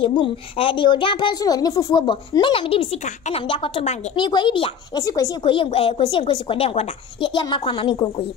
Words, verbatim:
Boom, eh, the old person or the fufu bo. Men am di bisika, and I'm the aquato bank. Me go ibia, yes, you can see, Quasi and Quasi and Quasi Quadam. Ya Makwa Mami Conco.